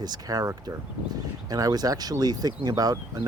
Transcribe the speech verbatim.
his character. And I was actually thinking about another